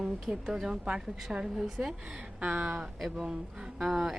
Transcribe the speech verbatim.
খেতেও যেমন পারফেক্ট স্বাদ হয়েছে এবং